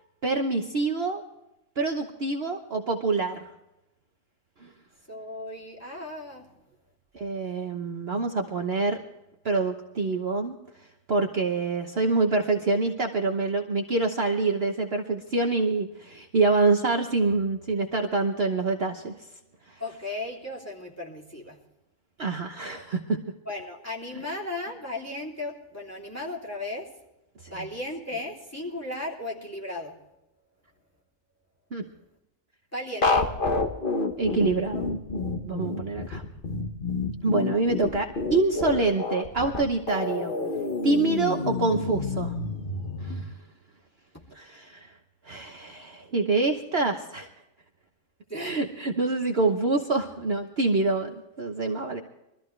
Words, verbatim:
Permisivo, productivo o popular. Soy... Ah. Eh, vamos a poner productivo, porque soy muy perfeccionista, pero me, lo, me quiero salir de esa perfección y, y avanzar sin, sin estar tanto en los detalles. Ok, yo soy muy permisiva. Ajá. Bueno, animada, valiente, bueno, animado otra vez, sí, valiente, sí. Singular o equilibrado. Hmm. Valiente. Equilibrado. Vamos a poner acá. Bueno, a mí me toca insolente, autoritario, tímido o confuso. Y de estas, no sé si confuso, no, tímido, no sé más, vale.